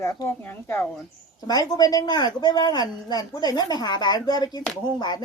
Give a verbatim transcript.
แต่พวกยังเจ้าสมัยกูเป็นเด็กน้อยกูไปว่างันนั่นกูได้เงินไปหาบาทกูไปกินสิบหกบาท